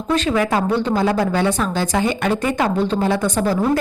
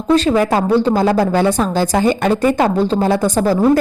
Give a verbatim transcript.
शिवाय तांबूल तुम्हाला बनवायला सांगायचं आहे आणि ते तांबूल तुम्हाला तसं बनवून